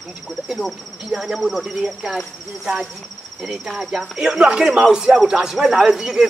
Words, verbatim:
Ndikwenda ino dinanya muno dire taji taji dire taja iyo ndo akiri mausi yago tashi we nawe zige